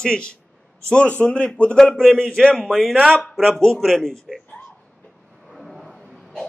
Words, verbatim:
સુર સુંદરી પૂતગલ પ્રેમી છે, મૈણા પ્રભુ પ્રેમી છે.